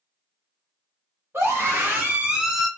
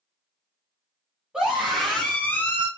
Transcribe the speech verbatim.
(no speech)